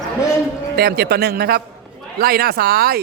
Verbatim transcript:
แต้มเจ็ดต่อหนึ่งนะครับไล่หน้าซ้าย